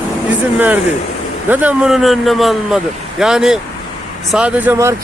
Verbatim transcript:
izin verdi? Neden bunun önlemi alınmadı? Yani sadece market